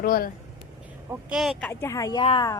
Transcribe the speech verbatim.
Rul. Oke, Kak Cahaya.